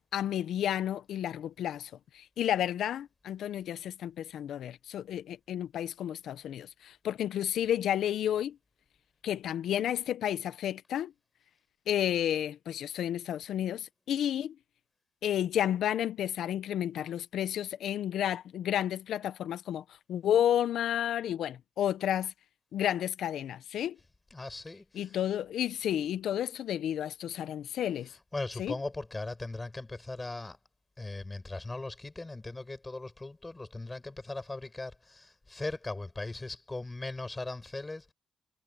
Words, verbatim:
a mediano y largo plazo. Y la verdad, Antonio, ya se está empezando a ver so, eh, en un país como Estados Unidos, porque inclusive ya leí hoy que también a este país afecta, eh, pues yo estoy en Estados Unidos, y eh, ya van a empezar a incrementar los precios en gra grandes plataformas como Walmart y bueno, otras grandes cadenas, ¿sí? Ah, sí. Y todo, y sí, y todo esto debido a estos aranceles, Bueno, ¿sí? supongo porque ahora tendrán que empezar a, eh, mientras no los quiten, entiendo que todos los productos los tendrán que empezar a fabricar cerca o en países con menos aranceles